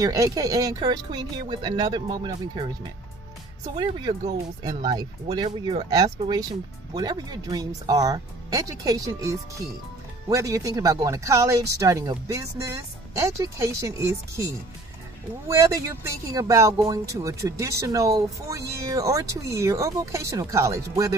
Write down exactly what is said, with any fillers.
Your A K A Encourage Queen here with another moment of encouragement. So whatever your goals in life, whatever your aspiration, whatever your dreams are, education is key. Whether you're thinking about going to college, starting a business, education is key. Whether you're thinking about going to a traditional four-year or two-year or vocational college, whether